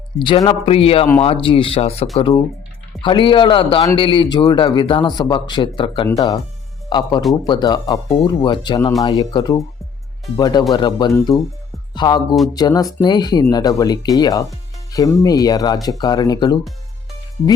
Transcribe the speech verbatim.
ಜನಪ್ರಿಯ ಮಾಜಿ ಶಾಸಕರು, ಹಳಿಯಾಳ ದಾಂಡೇಲಿ ಜೋಯಿಡಾ ವಿಧಾನಸಭಾ ಕ್ಷೇತ್ರ ಕಂಡ ಅಪರೂಪದ ಅಪೂರ್ವ ಜನನಾಯಕರು, ಬಡವರ ಬಂಧು ಹಾಗೂ ಜನಸ್ನೇಹಿ ನಡವಳಿಕೆಯ ಹೆಮ್ಮೆಯ ರಾಜಕಾರಣಿಗಳು